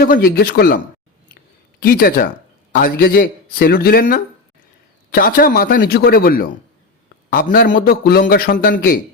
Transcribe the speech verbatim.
যখন জিজ্ঞেস করলাম, কি চাচা আজকে যে সেলুট দিলেন না? চাচা মাথা নিচু করে বলল, আপনার মতো কুলঙ্গার সন্তানকে